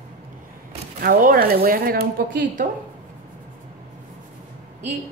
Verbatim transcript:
Ahora le voy a agregar un poquito y